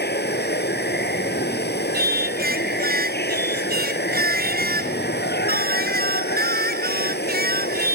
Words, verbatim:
(no speech)